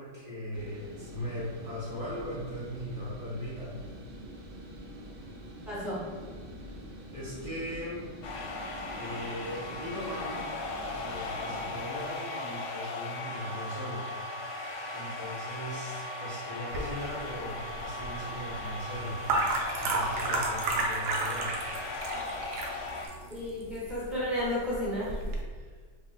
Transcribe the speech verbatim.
Porque me pasó algo, entonces necesitaba la vida. ¿Pasó? Es que eh, digo, entonces, pues quería cocinar, pero así no sé cómo hacerlo. ¿Y qué estás planeando cocinar?